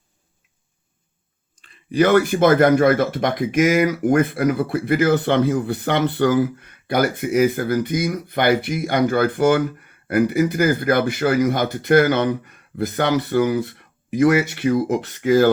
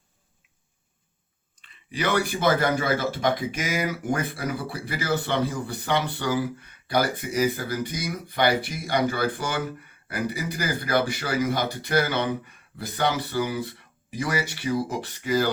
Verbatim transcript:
Yo, it's your boy the Android Doctor back again with another quick video. So I'm here with a Samsung Galaxy A seventeen five G Android phone, and in today's video I'll be showing you how to turn on the Samsung's U H Q upscale